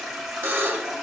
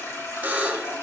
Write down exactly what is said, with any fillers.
(no speech)